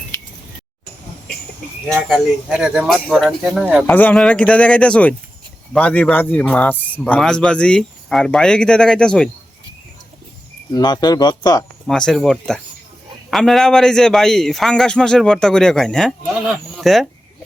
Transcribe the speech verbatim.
আচ্ছা আপনারা কিতা দেখাইতেছেন? বাজি বাজি মাছ মাছ বাজি। আর বাইরে কিতা দেখাইতেছেন? মাছের ভর্তা। মাছের ভর্তা। আপনারা আবার এই যে ভাই ফাঙ্গাস মাছের ভর্তা করিয়া খাইন? হ্যাঁ